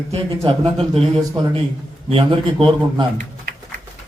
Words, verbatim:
ప్రత్యేకించి అభినందనలు తెలియజేసుకోవాలని మీ అందరికీ కోరుకుంటున్నాను.